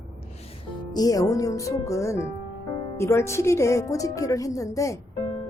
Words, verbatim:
이 에오니움 속은 일월 칠일에 꼬집기를 했는데